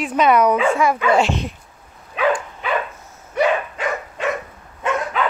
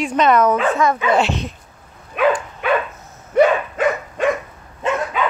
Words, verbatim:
these mouths, have they?